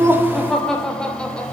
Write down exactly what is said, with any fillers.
(no speech)